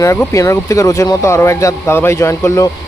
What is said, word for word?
দেখো PNR group থেকে রোজের মতো আরও এক দাদাভাই জয়েন করলো